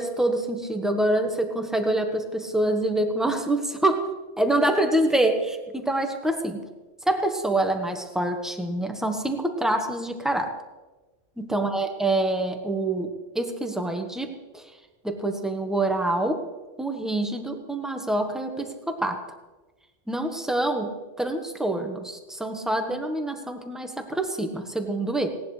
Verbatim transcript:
todo sentido. Agora você consegue olhar para as pessoas e ver como elas funcionam. É, não dá para desver. Então é tipo assim, se a pessoa ela é mais fortinha, são cinco traços de caráter. Então é, é o esquizoide, depois vem o oral, o rígido, o masoca e o psicopata. Não são transtornos, são só a denominação que mais se aproxima, segundo ele.